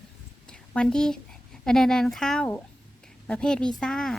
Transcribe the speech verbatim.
วันที่เดินเดินเข้าประเภทวีซ่า